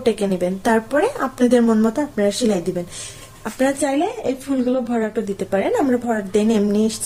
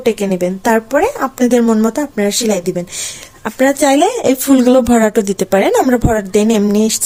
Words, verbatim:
টেকে নেবেন, তারপরে আপনাদের মন মতো আপনারা সেলাই দিবেন। আপনারা চাইলে এই ফুলগুলো ভরাটও দিতে পারেন, আমরা ভরাট দেন এমনি